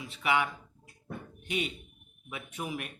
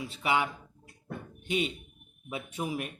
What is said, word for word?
संस्कार ही बच्चों में